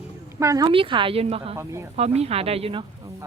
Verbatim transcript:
บ้านเฮามีขายยืนบ่คะพอมีพอมีหาได้อยู่เนาะ